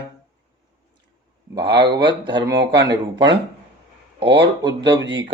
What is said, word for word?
भागवत धर्मों का निरूपण और उद्धव जी का